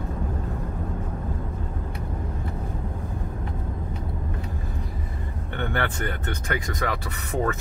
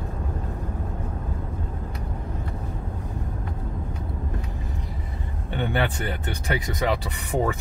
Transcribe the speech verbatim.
And then that's it. This takes us out to fourth